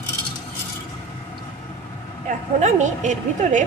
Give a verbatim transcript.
এখন আমি এর ভিতরে